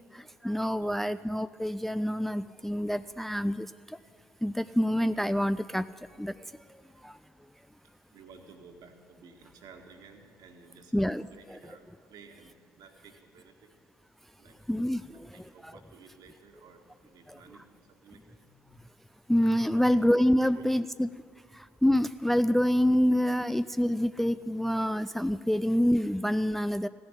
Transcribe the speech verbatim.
No work, no pressure, no nothing. That's why I'm just that moment I want to capture. That's it. You want to go back to being a child again, and you just have to Yes. play, uh, play and not think of anything. Like just think of what to eat later or if you need money, something like that. Mm, while growing up, it's mm, while growing, uh, it will be take uh, some creating one another